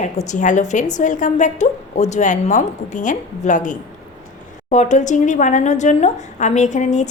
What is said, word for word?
Share করছি। Hello friends, welcome back to ওজো and mom cooking and blogging. পটল চিংড়ি বানানোর জন্য আমি এখানে নিয়েছি